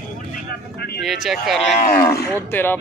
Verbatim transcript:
ये चेक कर लें, वो तेरा